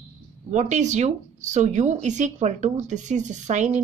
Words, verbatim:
What is u? So u is equal to, this is the sine